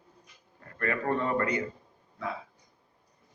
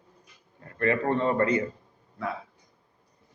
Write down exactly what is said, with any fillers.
Habría preguntado a María. Nada.